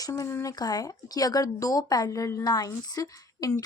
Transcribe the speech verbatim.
question में इन्होंने कहा है कि अगर दो पैरेलल लाइंस